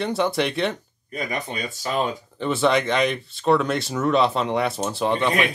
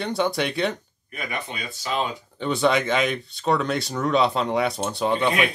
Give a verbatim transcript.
I'll take it. Yeah, definitely. That's solid. It was I, I scored a Mason Rudolph on the last one, so I'll definitely